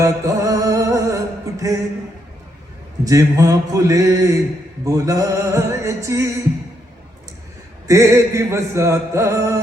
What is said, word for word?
कुठे जेव्हा फुले बोलायची ते दिवस आता